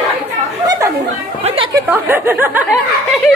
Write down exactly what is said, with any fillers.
Guarda, guarda che to!